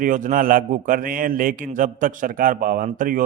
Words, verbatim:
योजना लागू कर रही है, लेकिन जब तक सरकार भावांतर